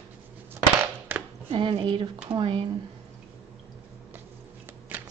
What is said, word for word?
and an eight of coin.